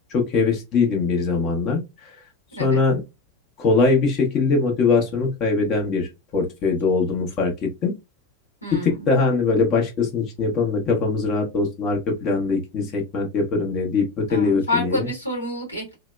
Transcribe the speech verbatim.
Çok hevesliydim bir zamanlar. Evet. Sonra kolay bir şekilde motivasyonumu kaybeden bir portföyde olduğumu fark ettim. Bir tık Hımm. daha hani böyle başkasının için yapalım da kafamız rahat olsun, arka planda ikinci segment yaparım diye deyip öteleye Evet, farklı bir öteleye. sorumluluk ek